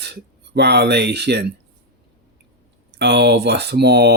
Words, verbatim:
violation of a small